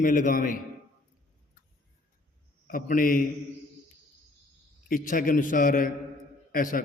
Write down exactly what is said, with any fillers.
में लगावें, अपनी इच्छा के अनुसार ऐसा